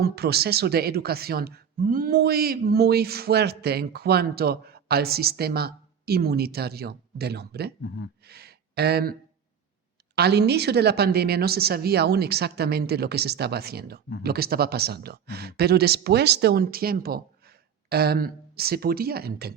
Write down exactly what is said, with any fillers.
un proceso de educación muy, muy fuerte en cuanto al sistema inmunitario del hombre. Uh-huh. um, al inicio de la pandemia no se sabía aún exactamente lo que se estaba haciendo, uh-huh. lo que estaba pasando. Uh-huh. Pero después de un tiempo um, se podía entender.